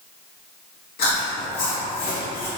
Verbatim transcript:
(no speech)